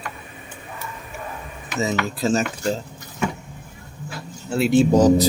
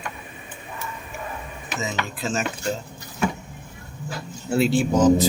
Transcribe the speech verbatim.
Then you connect the L E D bulb to